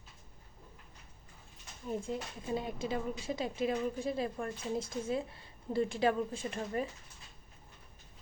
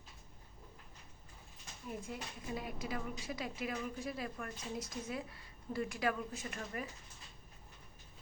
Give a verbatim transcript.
এই যে এখানে একটি ডাবল ক্রোশেট, একটি ডাবল ক্রোশেট, এরপর চেন স্টিচে দুইটি ডাবল ক্রোশেট হবে।